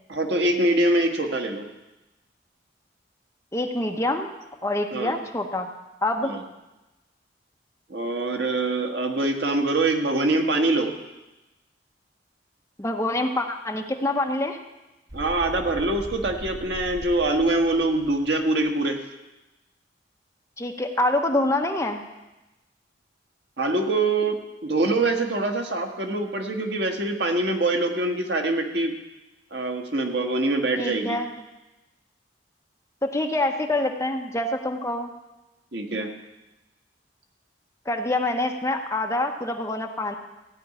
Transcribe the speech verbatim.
हाँ, तो एक मीडियम है, एक छोटा ले लो। एक मीडियम और एक लिया हाँ छोटा। अब हाँ। और अब एक काम करो, एक भगोनी में पानी लो। भगोने में पानी, कितना पानी ले? हाँ, आधा भर लो उसको, ताकि अपने जो आलू हैं वो लोग डूब जाए पूरे के पूरे। ठीक है, आलू को धोना नहीं है? आलू को धो लो, वैसे थोड़ा सा साफ कर लो ऊपर से, क्योंकि वैसे भी पानी में बॉईल होकर उनकी सारी मिट्टी उसमें भगोनी में बैठ ठीक जाएगी। है, तो ठीक है, ऐसे ही कर लेते हैं जैसा तुम कहो। ठीक है, कर दिया मैंने इसमें आधा पूरा भगोना पानी।